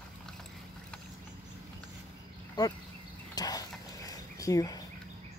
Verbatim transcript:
Up. Q.